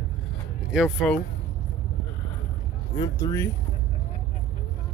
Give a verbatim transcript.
M four, M three.